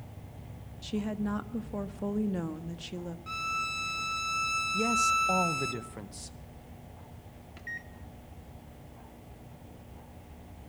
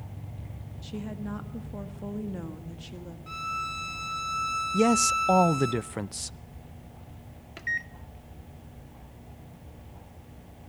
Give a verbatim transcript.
She had not before fully known that she looked. Yes, all the difference.